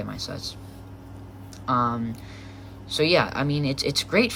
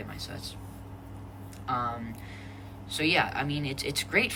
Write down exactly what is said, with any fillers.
my sets. Um, so yeah, I mean, it's it's great